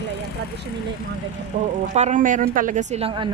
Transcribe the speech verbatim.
Yan, traditional yung mga ganyan. Oo, parang meron talaga silang ano.